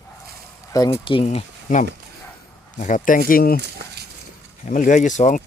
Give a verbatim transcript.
แต่งกิ่งนำนะครับแต่งกิ่งให้มันเหลืออยู่สอง